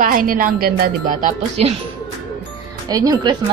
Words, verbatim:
Bahay nila ang ganda, diba? Tapos yung ayun yung Christmas